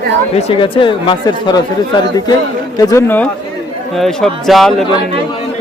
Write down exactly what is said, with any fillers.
ভেসে গেছে মাছের সরাসরি চারিদিকে, এজন্য সব জাল এবং